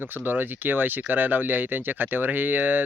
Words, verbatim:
नुकसानभरपाईची के Y C करायला लावली आहे. त्यांच्या खात्यावर हे